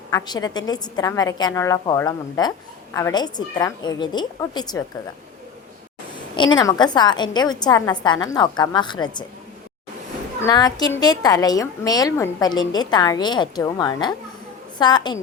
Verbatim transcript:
അക്ഷരത്തിൻ്റെ ചിത്രം വരയ്ക്കാനുള്ള കോളമുണ്ട്, അവിടെ ചിത്രം എഴുതി ഒട്ടിച്ചു വെക്കുക. ഇനി നമുക്ക് സാ എൻ്റെ ഉച്ചാരണ സ്ഥാനം നോക്കാം. മഖ്റജ്. നാക്കിൻ്റെ തലയും മേൽ മുൻപല്ലിൻ്റെ താഴെ അറ്റവുമാണ് സാ